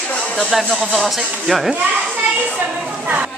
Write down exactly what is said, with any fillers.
Dat blijft nog een verrassing. Ja, hè?